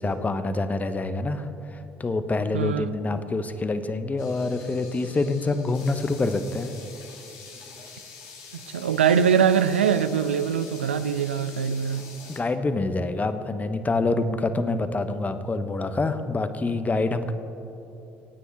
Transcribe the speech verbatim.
आपका आना जाना रह जाएगा ना, तो पहले दो तीन दिन आपके उसके लग जाएंगे और फिर तीसरे दिन से हम घूमना शुरू कर सकते हैं। अच्छा, और गाइड वगैरह अगर है, अगर कोई अवेलेबल हो तो करा दीजिएगा। और गाइड वगैरह गाइड भी मिल जाएगा। अब नैनीताल और उनका तो मैं बता दूंगा आपको, अल्मोड़ा का। बाकी गाइड हम